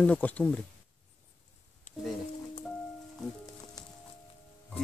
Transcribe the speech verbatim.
costumbre. De